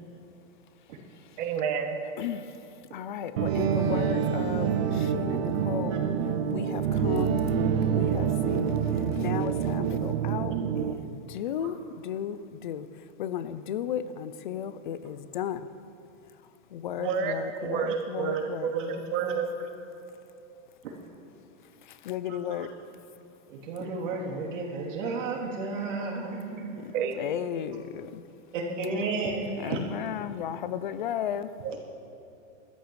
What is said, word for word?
Amen. All right. Well, in the words of Sheena Nicole, we have come, we have seen. Now it's time to go out and do, do, do. We're going to do it until it is done. Word, word, word, word, word, word. Wiggity word. We go to work, we get the job done. Hey. Hey. Amen. Y'all have a good day.